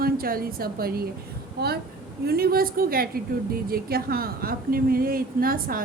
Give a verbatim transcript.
हनुमान चालीसा पढ़िए और यूनिवर्स को ग्रैटिट्यूड दीजिए कि हाँ आपने मेरे इतना साथ